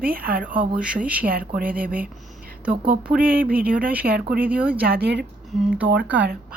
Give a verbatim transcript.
আর অবশ্যই শেয়ার করে দেবে। তো কর্পূরের এই ভিডিওটা শেয়ার করে দিও যাদের দরকার